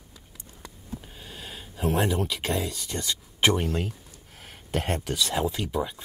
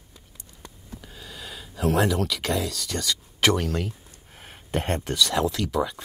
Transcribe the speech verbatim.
And why don't you guys just join me to have this healthy breakfast?